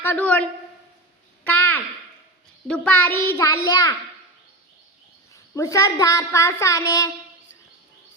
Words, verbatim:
कडून काल दुपारी झालेल्या मुसळधार पावसाने